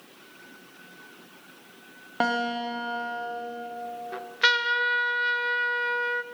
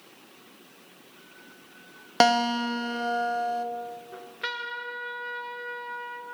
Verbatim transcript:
(no speech)